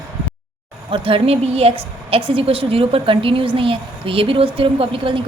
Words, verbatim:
और थर्ड में भी ये x x is equal to zero पर कंटिन्यूस नहीं है, तो ये भी रोल्स थ्योरम को एप्लीकेबल नहीं